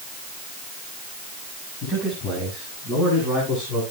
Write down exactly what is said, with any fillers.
He took his place, lowered his rifle